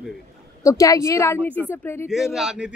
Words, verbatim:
तो क्या ये राजनीति से प्रेरित? ये राजनीति